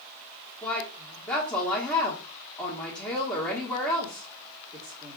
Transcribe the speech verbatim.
Why, that's all I have, on my tail or anywhere else, exclaimed